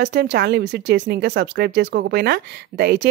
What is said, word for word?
first time ఛానల్ని visit చేసి ఇంకా సబ్స్క్రైబ్ చేసుకోకపోయినా దయచేసి